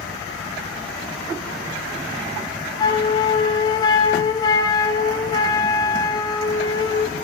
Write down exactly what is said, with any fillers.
(no speech)